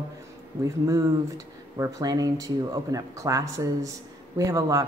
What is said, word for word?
We've moved. We're planning to open up classes. We have a lot